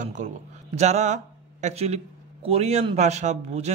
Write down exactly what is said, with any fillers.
করব। যারা actually Korean ভাষা বুঝেন